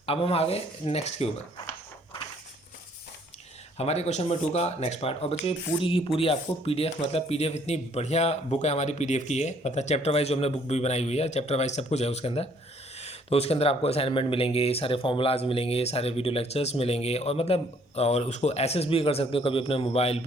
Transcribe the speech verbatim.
अब हम आ गए नेक्स्ट के ऊपर, हमारे क्वेश्चन नंबर टू का नेक्स्ट पार्ट। और बच्चों ये पूरी की पूरी आपको पीडीएफ, मतलब पीडीएफ इतनी बढ़िया बुक है हमारी पीडीएफ की है, मतलब चैप्टर वाइज जो हमने बुक भी बनाई हुई है, चैप्टर वाइज सब कुछ है उसके अंदर। तो उसके अंदर आपको असाइनमेंट मिलेंगे, सारे फॉर्मूलाज मिलेंगे, सारे वीडियो लेक्चर्स मिलेंगे, और मतलब और उसको एक्सेस भी कर सकते हो कभी अपने मोबाइल